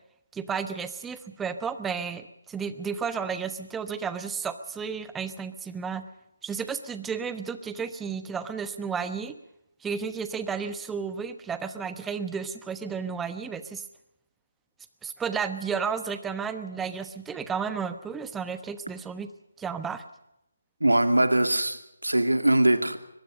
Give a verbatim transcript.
qui est pas agressif ou peu importe, ben, tu sais, des, des fois, genre, l'agressivité, on dirait qu'elle va juste sortir instinctivement. Je sais pas si tu as déjà vu une vidéo de quelqu'un qui, qui est en train de se noyer, puis il y a quelqu'un qui essaye d'aller le sauver, puis la personne, elle grimpe dessus pour essayer de le noyer, ben, tu sais, c'est pas de la violence directement, ni de l'agressivité, mais quand même un peu, là, c'est un réflexe de survie qui embarque. Ouais, ben, c'est une des trucs.